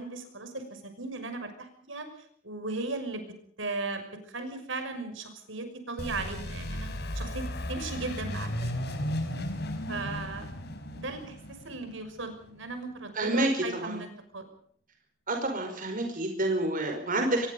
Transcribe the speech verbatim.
ألبس خلاص الفساتين اللي أنا بارتاح فيها، وهي اللي بت بتخلّي فعلًا شخصيتي طاغية عليها، يعني أنا شخصيتي بتمشي جدًا مع الفساتين. ف ده الإحساس اللي بيوصل لي، إن أنا مترددة فاهماكِ وخايفة من طبعًا. الانتقاد. آه طبعًا فاهماكِ جدًا و وعندِك